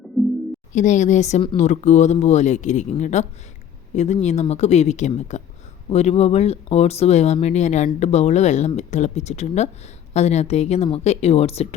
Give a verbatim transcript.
ഇത് ഏകദേശം നുറുക്ക് ഗോതമ്പ് പോലെയൊക്കെ ഇരിക്കും കേട്ടോ. ഇത് ഇനി നമുക്ക് വേവിക്കാൻ വെക്കാം. ഒരു ബൗൾ ഓട്സ് വേവാൻ വേണ്ടി ഞാൻ രണ്ട് ബൗൾ വെള്ളം തിളപ്പിച്ചിട്ടുണ്ട്. അതിനകത്തേക്ക് നമുക്ക് ഈ ഓട്സ് ഇട്ട്